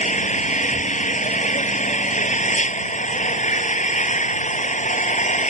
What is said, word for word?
(no speech)